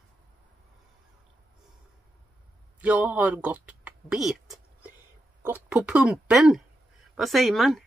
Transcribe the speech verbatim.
Jag har gått bet. Gått på pumpen. Vad säger man?